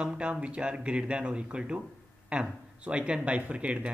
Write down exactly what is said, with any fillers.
some term which are greater than or equal to m. So I can bifurcate them.